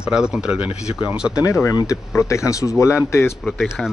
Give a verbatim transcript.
contra el beneficio que vamos a tener. Obviamente protejan sus volantes, protejan